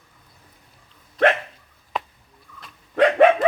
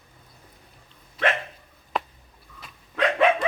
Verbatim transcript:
(no speech)